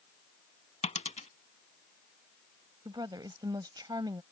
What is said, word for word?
Your brother is the most charming